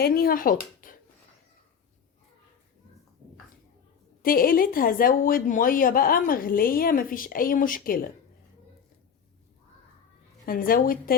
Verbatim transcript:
تاني هحط تقلت هزود ميه بقى مغليه، مفيش اي مشكله. هنزود